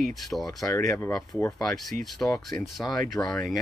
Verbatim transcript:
seed stalks. I already have about four or five seed stalks inside drying out.